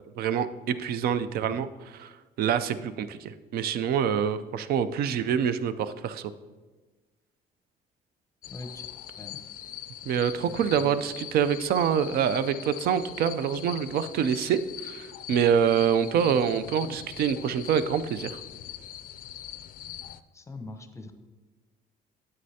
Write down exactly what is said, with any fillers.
vraiment épuisant littéralement, là c'est plus compliqué. Mais sinon, euh, franchement, au plus j'y vais, mieux je me porte perso. Ok. Ouais. Mais euh, trop cool d'avoir discuté avec ça, hein, euh, avec toi de ça en tout cas. Malheureusement, je vais devoir te laisser, mais euh, on peut, euh, on peut en discuter une prochaine fois avec grand plaisir. Ça marche, plaisir.